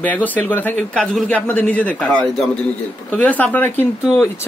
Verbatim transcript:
ব্যাগও সেল করে থাকে। এই কাজগুলো কি আপনাদের নিজেদের কাজ? হ্যাঁ, আমাদের নিজেদের। তো ভিউয়ার্স, আপনারা কিন্তু ইচ্ছা